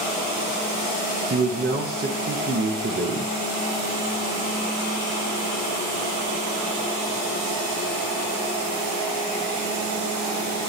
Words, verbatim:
He was now sixty-two years of age.